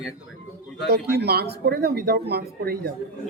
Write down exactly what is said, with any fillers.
একদম একদম। তো কি মাস্ক পরে না উইদাউট মাস্ক পরেই যাবে?